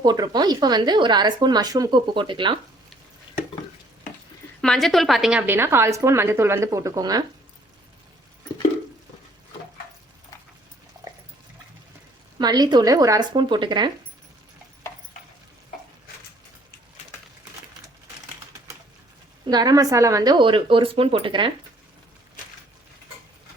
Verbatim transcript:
போட்டிருப்போம். இப்போ வந்து ஒரு அரை ஸ்பூன் மஷ்ரூம்க்கு உப்பு போட்டுக்கலாம். மஞ்சத்தூள் பார்த்தீங்க அப்படின்னா கால் ஸ்பூன் மஞ்சத்தூள் வந்து போட்டுக்கோங்க. மல்லித்தூள் ஒரு அரை ஸ்பூன் போட்டுக்கிறேன். கரம் மசாலா வந்து ஒரு ஒரு ஸ்பூன் போட்டுக்கிறேன்.